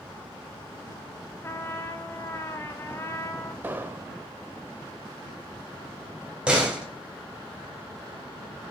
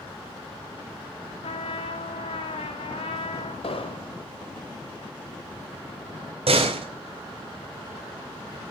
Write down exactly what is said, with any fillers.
(no speech)